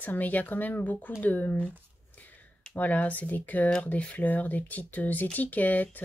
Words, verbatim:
mais il y a quand même beaucoup de... Voilà, c'est des cœurs, des fleurs, des petites étiquettes.